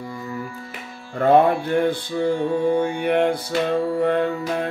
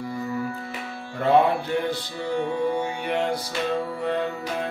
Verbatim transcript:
राजसूय सवन